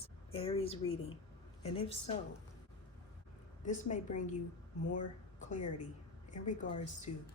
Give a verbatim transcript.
Aries reading, and if so, this may bring you more clarity in regards to